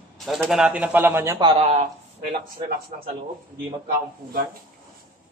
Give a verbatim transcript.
Dagdagan natin ng palaman yan para relax-relax lang sa loob, hindi magkaumpugan.